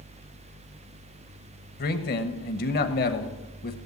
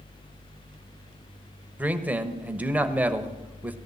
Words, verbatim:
Drink then, and do not meddle with